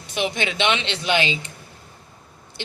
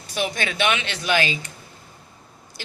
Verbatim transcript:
So Peridot is like